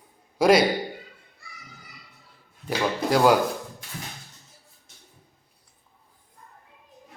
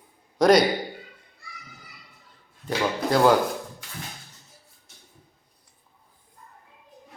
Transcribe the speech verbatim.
अरे ते बघ ते बघ